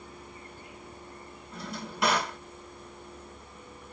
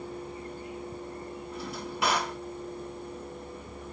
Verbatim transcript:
(no speech)